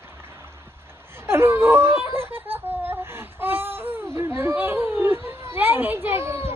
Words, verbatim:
Ano mo? Yan, yan, yan.